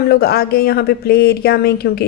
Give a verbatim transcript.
हम लोग आ गए यहाँ पे प्ले एरिया में, क्योंकि